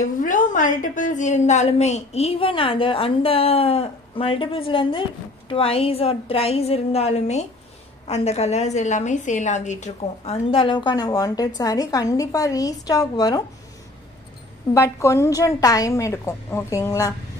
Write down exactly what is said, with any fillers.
எவ்வளோ மல்டிபிள்ஸ் இருந்தாலுமே ஈவன் அது அந்த மல்டிபிள்ஸ்லேருந்து ட்வைஸ் ஆர் த்ரைஸ் இருந்தாலுமே அந்த கலர்ஸ் எல்லாமே சேல் ஆகிட்டுருக்கும். அந்த அளவுக்கான வாண்டட் சாரீ கண்டிப்பாக ரீஸ்டாக் வரும், பட் கொஞ்சம் டைம் எடுக்கும். ஓகேங்களா?